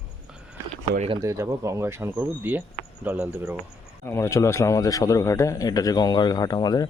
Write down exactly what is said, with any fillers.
এবার এখান থেকে যাবো, গঙ্গায় স্নান করবো, দিয়ে জল ঢালতে বেরোবো। আমরা চলে আসলাম আমাদের সদরঘাটে। এটা যে গঙ্গার ঘাট আমাদের।